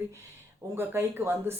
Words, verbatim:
உங்கள் கைக்கு வந்து